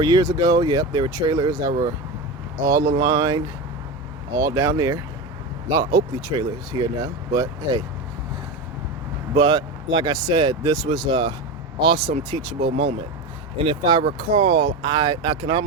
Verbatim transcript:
Years ago, yep, there were trailers that were all aligned, all down there. A lot of Oakley trailers here now, but hey. But like I said, this was a awesome teachable moment. And if I recall, I, I can almost